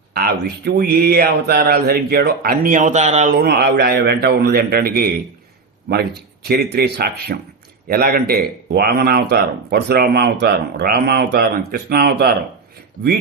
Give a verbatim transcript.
ఆ విష్ణువు ఏ ఏ అవతారాలు ధరించాడో అన్ని అవతారాల్లోనూ ఆవిడ ఆయన వెంట ఉన్నది అనడానికి మనకి చరిత్రే సాక్ష్యం. ఎలాగంటే వామనావతారం, పరశురామావతారం, రామావతారం, కృష్ణావతారం, వీ